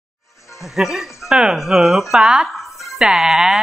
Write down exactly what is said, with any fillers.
เออแปดแสน